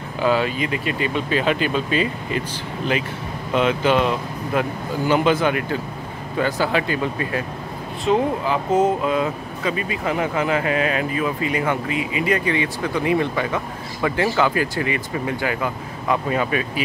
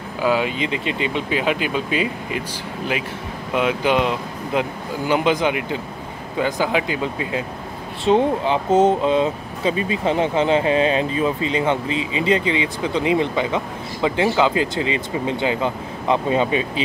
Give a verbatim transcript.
ये देखिए टेबल पे, हर टेबल पे it's like the the numbers are written, तो ऐसा हर टेबल पे है। सो so, आपको uh, कभी भी खाना खाना है and you are feeling hungry, India के रेट्स पे तो नहीं मिल पाएगा, बट देन काफ़ी अच्छे रेट्स पे मिल जाएगा आपको यहाँ पे।